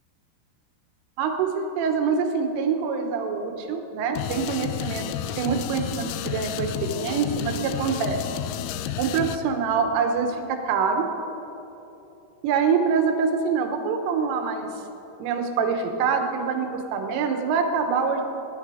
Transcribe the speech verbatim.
Ah, com certeza, mas assim, tem coisa útil, né? Tem conhecimento, tem muito conhecimento que se ganha com a experiência, mas o que acontece? Um profissional às vezes fica caro, e aí a empresa pensa assim, não, vou colocar um lá mais menos qualificado, que ele vai me custar menos, e vai acabar hoje